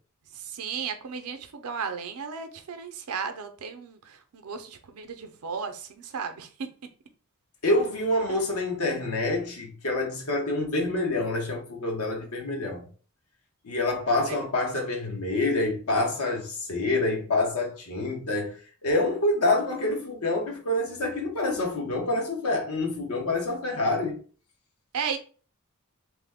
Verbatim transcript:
Sim, a comidinha de fogão a lenha, ela é diferenciada, ela tem um, um gosto de comida de vó, assim, sabe? Eu vi uma moça na internet que ela disse que ela tem um vermelhão, ela chama o fogão dela de vermelhão. E ela passa uma pasta vermelha, e passa cera, e passa tinta. É um cuidado com aquele fogão que ficou nesse. Isso aqui não parece um fogão, parece um, fer... um fogão, parece uma Ferrari. É,